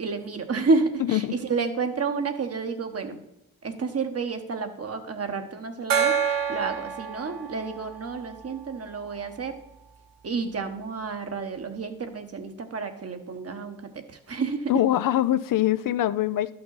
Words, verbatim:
y le miro. Y si le encuentro una que yo digo, bueno, esta sirve y esta la puedo agarrar de una sola vez, lo hago. Si no, le digo, no, lo siento, no lo voy a hacer. Y llamo a radiología intervencionista para que le ponga un catéter. Wow, sí, sí, no me imagino.